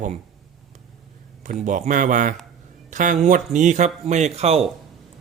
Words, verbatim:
ผมเพิ่นบอกมาว่าถ้างวดนี้ครับไม่เข้า